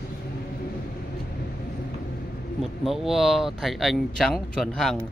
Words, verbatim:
Một mẫu thạch anh trắng chuẩn hàng